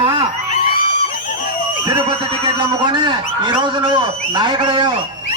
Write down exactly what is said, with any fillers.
తిరుపతి టికెట్లు అమ్ముకొని ఈ రోజు నువ్వు నాయకుడయ్యో